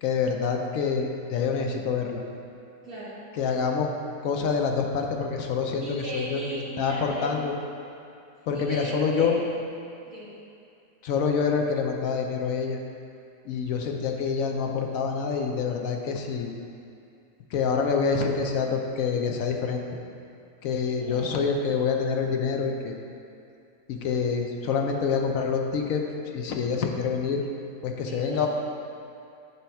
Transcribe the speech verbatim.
que de verdad que ya yo necesito verla. Que hagamos cosas de las dos partes porque solo siento Y que soy que, yo el que y está mira, aportando. Porque mira, solo dime, yo, dime. solo yo era el que le mandaba dinero a ella y yo sentía que ella no aportaba nada y de verdad que sí, que ahora le voy a decir que sea, to- que, que sea diferente, que yo soy el que voy a tener el dinero y que, y que solamente voy a comprar los tickets y si ella se quiere venir, pues que se venga.